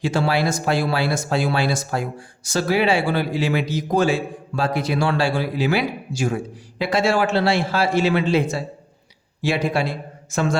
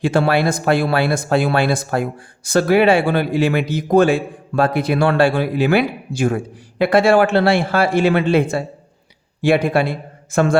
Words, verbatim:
इथं minus five minus five minus five सगळे diagonal element equal आहेत, बाकीचे नॉन डायगोनल इलिमेंट झिरो आहेत. एखाद्याला वाटलं नाही हा इलिमेंट लिहायचा आहे, या ठिकाणी समजा